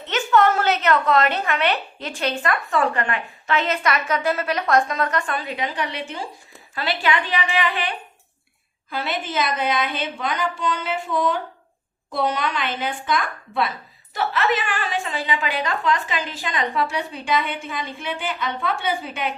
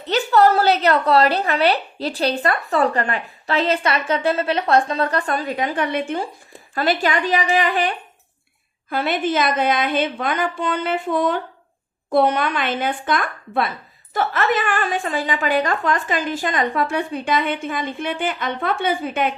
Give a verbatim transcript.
इस फॉर्मूले के अकॉर्डिंग हमें ये छह सम सॉल्व करना है। तो आइए स्टार्ट करते हैं। मैं पहले फर्स्ट नंबर का सम रिटर्न कर लेती हूँ। हमें क्या दिया गया है, हमें दिया गया है वन अपॉन में फोर कोमा माइनस का वन। तो अब यहाँ हमें समझना पड़ेगा, first condition alpha plus beta है, तो यहाँ लिख लेते हैं अल्फा प्लस बीटा